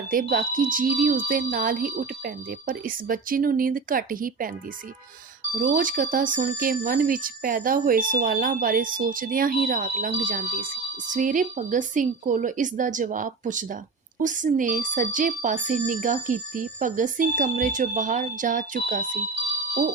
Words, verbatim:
ਦੇ ਬਾਕੀ ਜੀ ਵੀ ਉਸਦੇ ਨਾਲ ਹੀ ਉੱਠ ਪੈਂਦੇ, ਪਰ ਇਸ ਬੱਚੀ ਨੂੰ ਨੀਂਦ ਘੱਟ ਹੀ ਪੈਂਦੀ ਸੀ। ਰੋਜ਼ ਕਥਾ ਸੁਣ ਕੇ ਮਨ ਵਿੱਚ ਪੈਦਾ ਹੋਏ ਸਵਾਲਾਂ ਬਾਰੇ ਸੋਚਦਿਆਂ ਹੀ ਰਾਤ ਲੰਘ ਜਾਂਦੀ ਸੀ। ਸਵੇਰੇ ਭਗਤ ਸਿੰਘ ਕੋਲੋਂ ਇਸ ਦਾ ਜਵਾਬ ਪੁੱਛਦਾ। ਉਸ ਨੇ ਸੱਜੇ ਪਾਸੇ ਨਿਗਾਹ ਕੀਤੀ। ਭਗਤ ਸਿੰਘ ਕਮਰੇ 'ਚੋਂ ਬਾਹਰ ਜਾ ਚੁੱਕਾ ਸੀ। ਉਹ